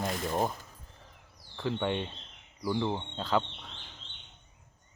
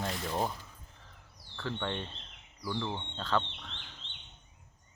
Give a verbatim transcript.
ไงเดี๋ยวขึ้นไปลุ้นดูนะครับ